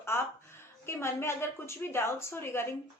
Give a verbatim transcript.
आपके मन में अगर कुछ भी डाउट्स हो रिगार्डिंग